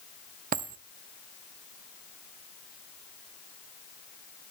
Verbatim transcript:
(no speech)